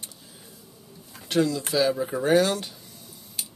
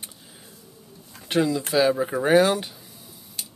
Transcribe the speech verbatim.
Turn the fabric around.